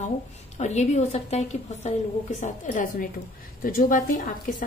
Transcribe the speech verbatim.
हो, और ये भी हो सकता है कि बहुत सारे लोगों के साथ रेजोनेट हो। तो जो बातें आपके साथ